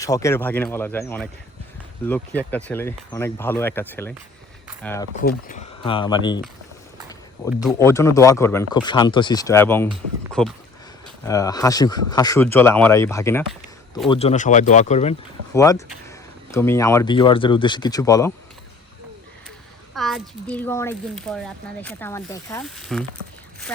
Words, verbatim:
শখের ভাগিনা বলা যায়, অনেক লক্ষ্মী একটা ছেলে, অনেক ভালো একটা ছেলে, খুব মানে ওর জন্য দোয়া করবেন, খুব শান্তশিষ্ট এবং খুব হাসি হাসি উজ্জ্বল আমার এই ভাগিনা। তো ওর জন্য সবাই দোয়া করবেন। ফুয়াদ, তুমি আমার ভিউয়ারদের উদ্দেশ্যে কিছু বলো। আজ দীর্ঘ অনেক দিন পর আপনাদের সাথে আমার দেখা,